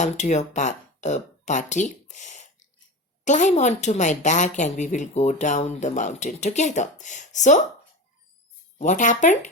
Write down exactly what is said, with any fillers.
come to your pa- uh, party. Climb onto my back and we will go down the mountain together. So, what happened?